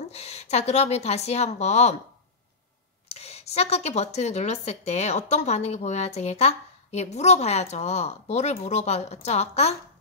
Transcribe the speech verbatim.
자, 그러면 다시 한번 시작하기 버튼을 눌렀을 때 어떤 반응을 보여야죠? 얘가? 예, 물어봐야죠. 뭐를 물어봤죠? 아까?